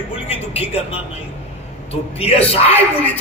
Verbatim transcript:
मुलगी दुःखी करणार नाही. तो पी एस आय मुलीचा